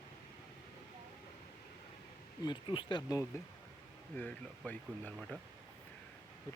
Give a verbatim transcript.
మీరు చూస్తే అర్థమవుద్ది, ఇట్లా పైకి ఉందన్నమాట.